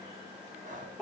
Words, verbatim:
(no speech)